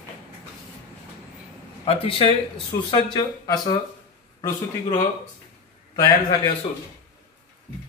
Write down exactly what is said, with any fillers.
अतिशय सुसज्ज असं प्रसूतिगृह तयार झाले असून